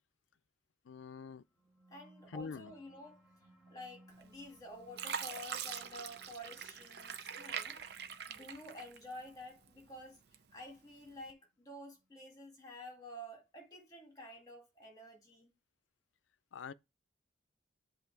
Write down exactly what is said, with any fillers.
Mm, And also, hmm. you know, like these uh, waterfalls and uh, forest trees too, do you enjoy that? Because I feel like those places have uh, a different kind of energy. Uh,